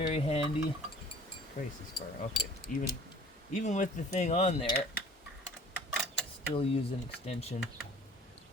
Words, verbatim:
Very handy. Crisis bar. Okay. Even even with the thing on there, still use an extension.